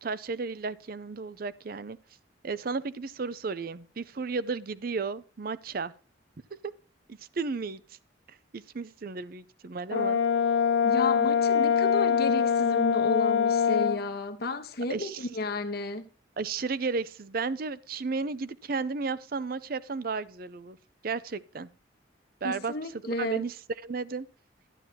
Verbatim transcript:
tarz şeyler illaki yanında olacak yani. Ee, sana peki bir soru sorayım. Bir furyadır gidiyor matcha. İçtin mi hiç? İçmişsindir büyük ihtimal ama. Ya matcha ne kadar gereksiz ünlü olan bir şey ya. Ben sevmedim Aş- yani. aşırı gereksiz. Bence çimeğini gidip kendim yapsam, matcha yapsam daha güzel olur. Gerçekten. Berbat bir tadı var. Ben Kesinlikle. hiç sevmedim.